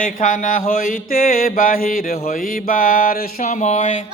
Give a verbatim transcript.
পায়খানা হইতে বাহির হইবার সময়